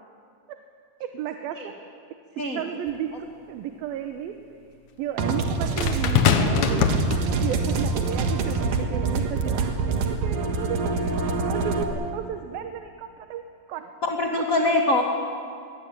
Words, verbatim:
en la casa, estando el disco, el disco de Elvis. Yo, en esta parte de mi vida, y esa es la primera que me gusta que entonces vende y cómprate un conejo. ¡Cómprate un conejo!